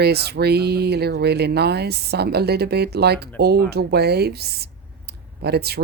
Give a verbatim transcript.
It's really, really nice. Some a little bit like older waves, but it's